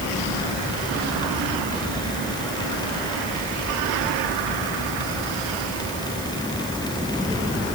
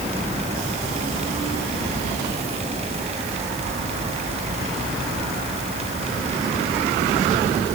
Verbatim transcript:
(no speech)